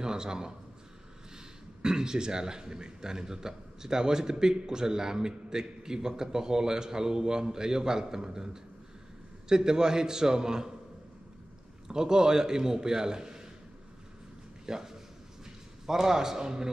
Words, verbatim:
Ihan sama sisällä nimittäin. Niin tota, sitä voi sitten pikkusen lämmittääkin vaikka toholla jos haluaa, mutta ei ole välttämätöntä. Sitten vaan hitsoamaan koko ajan imu päällä. Ja paras on minun